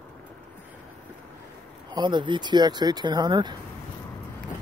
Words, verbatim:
Honda V T X eighteen hundred.